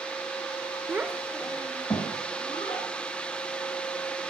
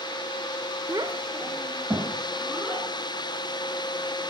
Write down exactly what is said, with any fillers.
Hmm?